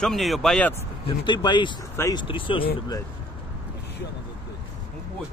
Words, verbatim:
Что мне ее бояться-то? Ты боишься, стоишь, трясешься, блядь.